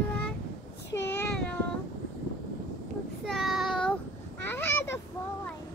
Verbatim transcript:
my channel. So I had the phone.